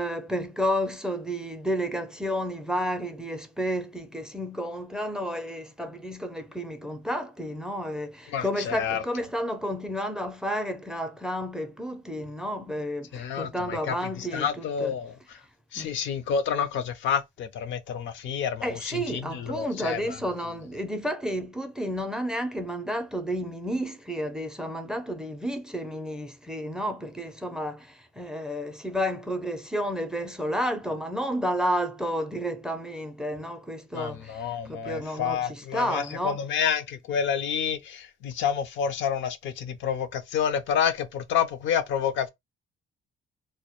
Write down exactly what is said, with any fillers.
percorso di delegazioni vari di esperti che si incontrano e stabiliscono i primi contatti, no? E Ma come, sta- come certo, stanno continuando a fare tra Trump e Putin, no? Beh, certo, ma portando i capi di avanti tutte... Stato si, si incontrano a cose fatte per mettere una firma, Eh un sì, sigillo, appunto, cioè, adesso ma- non... e difatti Putin non ha neanche mandato dei ministri adesso, ha mandato dei vice ministri, no? Perché insomma eh, si va in progressione verso l'alto, ma non dall'alto direttamente, no? Ma Questo no, ma proprio non, non ci infatti, ma, ma sta, secondo no? me anche quella lì, diciamo, forse era una specie di provocazione, però è che purtroppo qui ha provocato